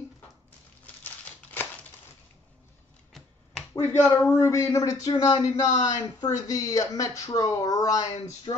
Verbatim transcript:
We've got a Ruby number to two ninety-nine for the Metro, Ryan Strome.